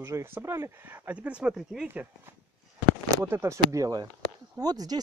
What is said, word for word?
уже их собрали. А теперь смотрите, видите? Вот это все белое. Вот здесь